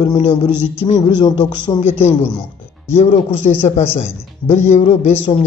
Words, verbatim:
bir million bir yuz ikki ming bir yuz o'n to'qqiz so'mga teng bo'lmoqda. Yevro kursi esa pasaydi. bir yevro besh so'mga